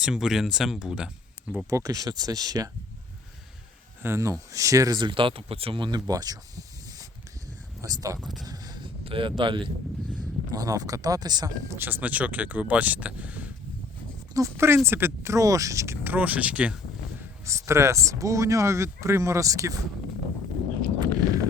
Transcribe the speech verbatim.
цим бур'янцем буде. Бо поки що це ще, ну, ще результату по цьому не бачу. Ось так от. То я далі погнав кататися. Чесночок, як ви бачите, ну, в принципі, трошечки, трошечки стрес був у нього від приморозків.